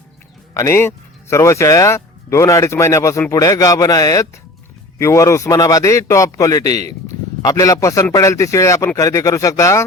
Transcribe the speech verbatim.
आणि सर्व शेळ्या दोन अडीच महिन्यापासून पुढे गाभण आहेत. प्युअर उस्मानाबादी टॉप क्वालिटी. आपल्याला पसंत पडेल ती शेळी आपण खरेदी करू शकता.